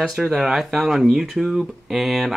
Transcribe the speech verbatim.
tester that I found on YouTube, and